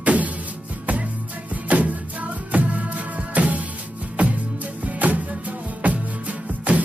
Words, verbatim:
(no speech)